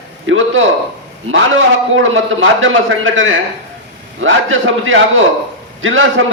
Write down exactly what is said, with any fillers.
ಇವತ್ತು ಮಾನವ ಹಕ್ಕುಗಳು ಮತ್ತು ಮಾಧ್ಯಮ ಸಂಘಟನೆ ರಾಜ್ಯ ಸಮಿತಿ ಹಾಗೂ ಜಿಲ್ಲಾ ಸಮಿತಿ